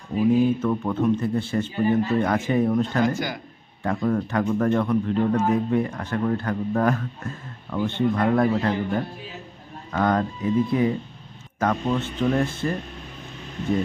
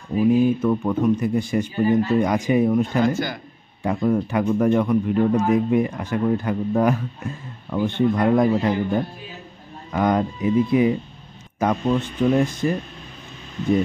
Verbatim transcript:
উনি তো প্রথম থেকে শেষ পর্যন্তই আছে এই অনুষ্ঠানে। ঠাকুর ঠাকুরদা যখন ভিডিওটা দেখবে আশা করি ঠাকুরদা অবশ্যই ভালো লাগবে ঠাকুরদা। আর এদিকে তাপস চলে এসছে, যে